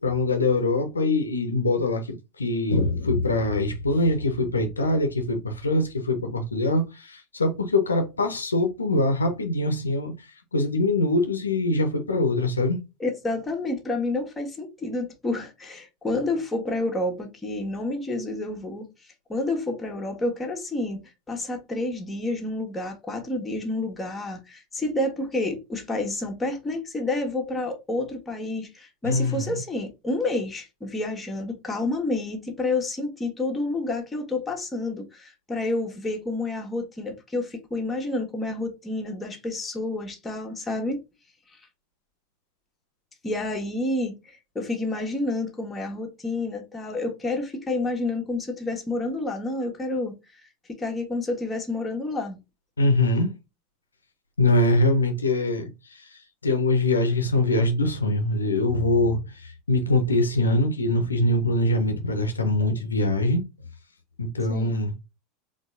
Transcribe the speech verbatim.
para um lugar da Europa e, e bota lá que, que foi para Espanha, que foi para Itália, que foi para França, que foi para Portugal, só porque o cara passou por lá rapidinho, assim, é uma coisa de minutos e já foi para outra, sabe? Exatamente, para mim não faz sentido, tipo, quando eu for para a Europa, que em nome de Jesus eu vou, quando eu for para a Europa, eu quero assim, passar três dias num lugar, quatro dias num lugar, se der, porque os países são perto, né? Se der, eu vou para outro país, mas se fosse Uhum. assim, um mês viajando calmamente para eu sentir todo o lugar que eu tô passando, para eu ver como é a rotina, porque eu fico imaginando como é a rotina das pessoas, tal, sabe? E aí eu fico imaginando como é a rotina, tal. Eu quero ficar imaginando como se eu estivesse morando lá. Não, eu quero ficar aqui como se eu estivesse morando lá. Uhum. Não, é realmente é. Tem algumas viagens que são viagens do sonho. Eu vou me conter esse ano, que não fiz nenhum planejamento para gastar muito em viagem. Sim. Então,